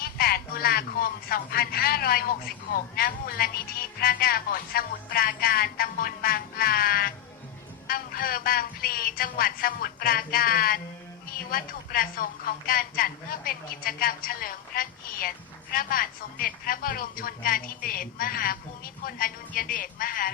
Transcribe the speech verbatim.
ที่แปดตุลาคมสองพันห้าร้อยหกสิบหก ณ มูลนิธิพระดาบสสมุทรปราการตำบลบางปลาอำเภอบางพลีจังหวัดสมุทรปราการมีวัตถุประสงค์ของการจัดเพื่อเป็นกิจกรรมเฉลิมพระเกียรติพระบาทสมเด็จพระบรมชนกาธิเบศรมหาภูมิพลอดุลยเดชมหา